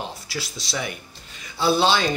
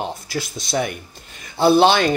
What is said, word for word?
off just the same. And lying